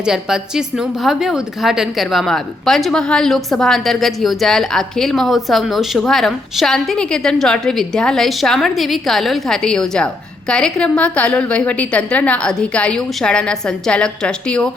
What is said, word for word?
બે હજાર પચીસનું ભવ્ય ઉદ્ઘાટન કરવામાં આવ્યું. પંચમહાલ લોકસભા અંતર્ગત યોજાયેલ આ ખેલ મહોત્સવનો શુભારંભ શાંતિનિકેતન રોટરી વિદ્યાલય શામળદેવી કાલોલ ખાતે યોજાયો. કાર્યક્રમમાં કાલોલ વહીવટી તંત્રના અધિકારીઓ, શાળાના સંચાલક, ટ્રસ્ટીઓ,